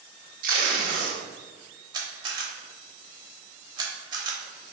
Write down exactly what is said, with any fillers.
(no speech)